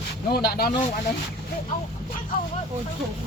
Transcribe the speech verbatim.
Nó đã đau nó anh ơi.